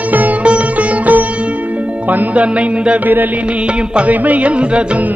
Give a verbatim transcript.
பந்தனைந்த விரலினியும் பகைமை என்றதும்